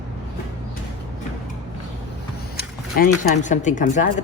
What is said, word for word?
Anytime something comes out of the